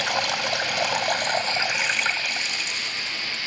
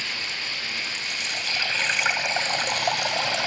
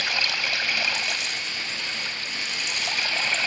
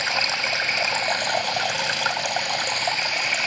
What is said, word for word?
(no speech)